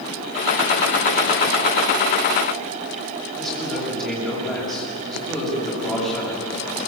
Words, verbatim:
This window contained no glass. It's closed with a cross shutter.